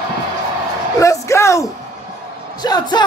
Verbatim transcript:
Let's go! Shout out!